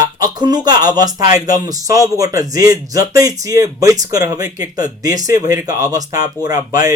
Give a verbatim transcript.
अखनु का अवस्था एकदम सब गोटा जे जतै छिए बच कर रहबे के त देशे भर का अवस्था पूरा बाढ़